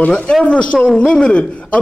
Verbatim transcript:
on an ever so limited